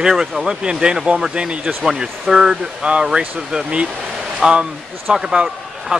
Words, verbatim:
Here with Olympian Dana Vollmer. Dana, you just won your third uh, race of the meet. Um, let's talk about how